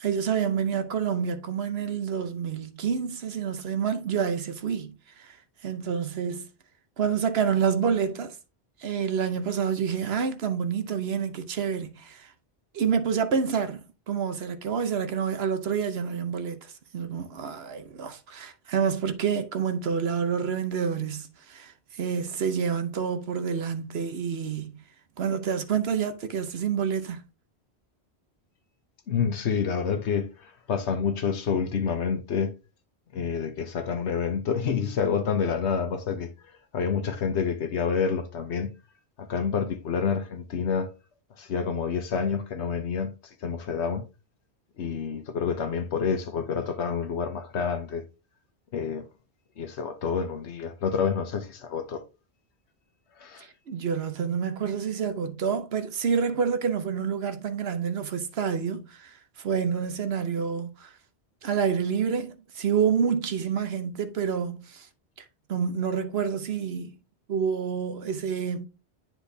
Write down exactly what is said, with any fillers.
Ellos habían venido a Colombia como en el dos mil quince, si no estoy mal, yo ahí se fui. Entonces, cuando sacaron las boletas, eh, el año pasado yo dije, ay, tan bonito viene, qué chévere. Y me puse a pensar, como, ¿será que voy? ¿Será que no voy? Al otro día ya no habían boletas. Y yo como, ay, no. Además, porque como en todo lado los revendedores eh, se llevan todo por delante y cuando te das cuenta ya te quedaste sin boleta. Mm, Sí, la verdad que pasa mucho eso últimamente, eh, de que sacan un evento y se agotan de la nada. Pasa que había mucha gente que quería verlos también. Acá en particular en Argentina, hacía como diez años que no venían System of a Down. Y yo creo que también por eso, porque ahora tocaron en un lugar más grande, eh, y se agotó en un día. La otra vez no sé si se agotó. Yo la otra no me acuerdo si se agotó, pero sí recuerdo que no fue en un lugar tan grande, no fue estadio, fue en un escenario al aire libre. Sí hubo muchísima gente, pero no, no recuerdo si hubo ese